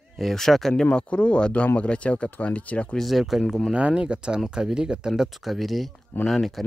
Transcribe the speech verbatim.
Eh ushaka andi makuru waduhamagara cyangwa ukatwandikira kuri zero karindwi umunani gatanu kabiri gatandatu kabiri umunani.